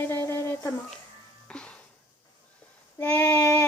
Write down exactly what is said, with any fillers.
Tamam. Ve